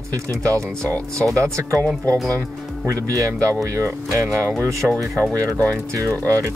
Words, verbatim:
fifteen thousand sold. So that's a common problem with the B M W, and uh, we'll show you how we are going to uh,